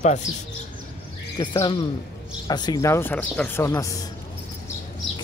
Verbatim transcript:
espacios que están asignados a las personas